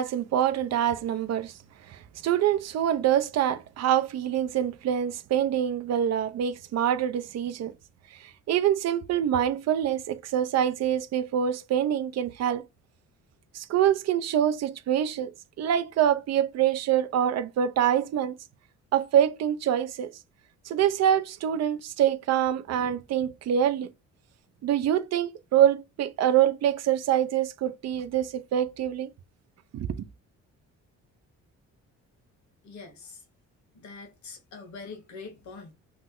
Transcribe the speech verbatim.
as important as numbers. Students who understand how feelings influence spending will uh, make smarter decisions. Even simple mindfulness exercises before spending can help. Schools can show situations like uh, peer pressure or advertisements affecting choices. So, this helps students stay calm and think clearly. Do you think role play, uh, role play exercises could teach this effectively? Yes, that's a very great point.